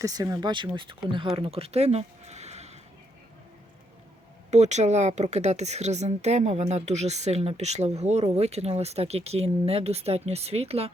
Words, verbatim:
дивитися, ми бачимо ось таку негарну картину. Почала прокидатись хризантема, вона дуже сильно пішла вгору, витягнулася, так як їй недостатньо світла.